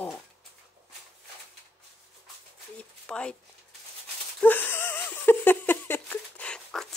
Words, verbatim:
いっぱい